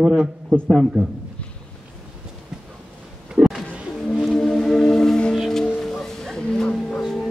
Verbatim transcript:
Костенка.